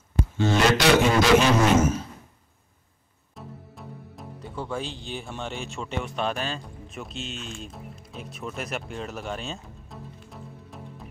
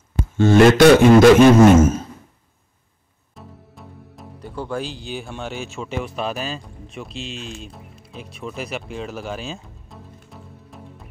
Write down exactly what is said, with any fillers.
Later in the evening. देखो भाई, ये हमारे छोटे उस्ताद हैं जो कि एक छोटे से पेड़ लगा रहे हैं।